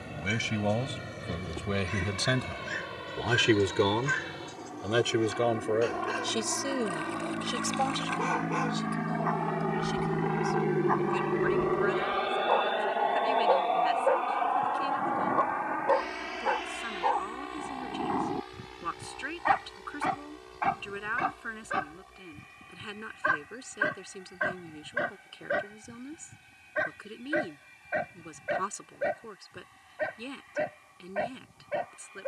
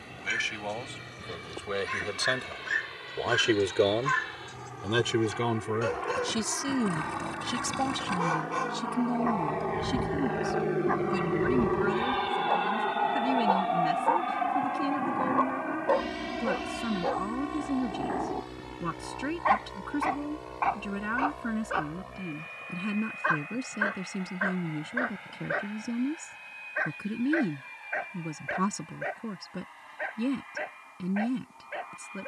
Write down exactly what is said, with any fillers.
Where she was, or was where he had sent her. Why she was gone, and that she was gone forever. She sued, she expostulated, she complained, she cursed. Good morning, brother, said the Have you any message for the king of the garden? Lot summoned all his energies, walked straight up to the crucible, drew it out of the furnace, and looked in. And had not Faber said there seemed something unusual about the character of his illness? What could it mean? It was impossible, of course, but yet, and yet, it slipped